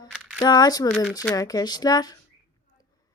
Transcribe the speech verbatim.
Daha açmadığım için arkadaşlar.